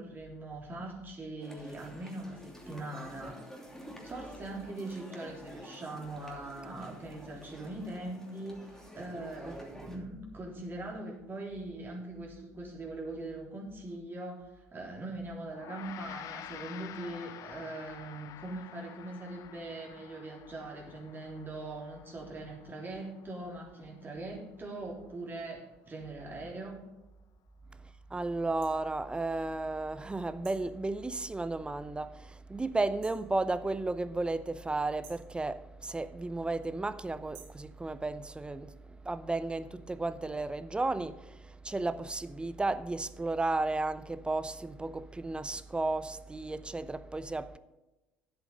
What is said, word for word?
Vorremmo farci almeno una settimana, forse anche dieci giorni se riusciamo a organizzarci con i tempi, eh, considerato che poi anche questo, questo ti volevo chiedere un consiglio, eh, noi veniamo dalla Campania, secondo te eh, come, fare, come sarebbe meglio viaggiare? Prendendo, non so, treno e traghetto, macchina e traghetto oppure prendere l'aereo? Allora, eh, bel- bellissima domanda. Dipende un po' da quello che volete fare, perché se vi muovete in macchina, co- così come penso che avvenga in tutte quante le regioni, c'è la possibilità di esplorare anche posti un poco più nascosti, eccetera. Poi si ha